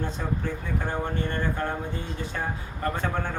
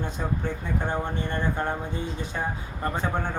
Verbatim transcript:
प्रयत्न करावा आणि येणाऱ्या काळामध्ये जशा बाबासाहेबांना